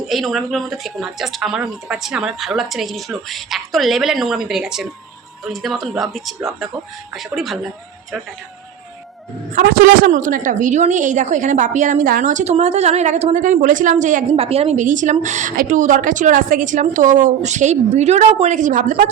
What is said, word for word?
এই নোংরামিগুলোর মধ্যে থেকো না। জাস্ট আমারও নিতে পারছি না, আমার ভালো লাগছে না এই জিনিসগুলো, এত লেভেলের নোংরামি বেড়ে গেছে। তো নিজেদের মতন ব্লগ দিচ্ছি, ব্লগ দেখো, আশা করি ভালো লাগে। চলো টাটা। আবার চলে আসলাম নতুন একটা ভিডিও নিয়ে। এই দেখো এখানে বাপি আর আমি দাঁড়ানো আছি। তোমরা হয়তো জানো, এর আগে তোমাদেরকে আমি বলেছিলাম যে একদিন বাপি আর আমি বেরিয়েছিলাম, একটু দরকার ছিল, রাস্তায় গেছিলাম, তো সেই ভিডিওটাও করে রেখেছি। ভাবতে পারছো